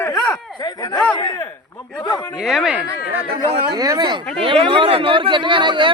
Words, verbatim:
ఏమి ఏమి నోరు నోరు గట్టిగా